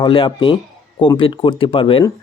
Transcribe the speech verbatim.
তাহলে আপনি কমপ্লিট করতে পারবেন।